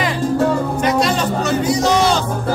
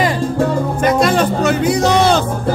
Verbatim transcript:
¡Sacan los prohibidos!